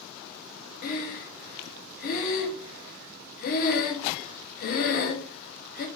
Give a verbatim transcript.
(no speech)